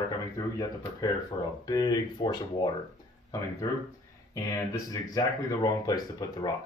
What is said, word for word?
coming through, you have to prepare for a big force of water coming through. And this is exactly the wrong place to put the rock.